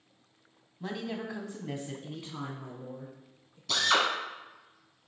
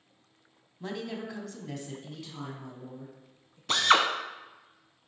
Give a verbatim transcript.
Money never comes amiss at any time, my lord.